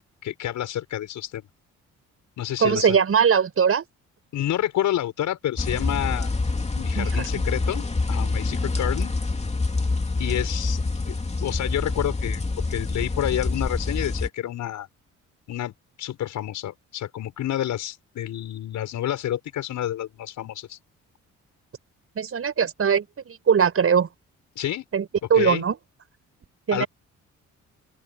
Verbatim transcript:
que, que habla acerca de esos temas. No sé si ¿Cómo lo se sabes. llama la autora? No recuerdo la autora, pero se llama Mi Jardín Hija. Secreto, ajá, My Secret Garden. Y es, eh, o sea, yo recuerdo que, porque leí por ahí alguna reseña y decía que era una, una súper famosa. O sea, como que una de las, de las novelas eróticas, una de las más famosas. Me suena que hasta hay película, creo, ¿Sí? el Ok. título, ¿no? Tiene,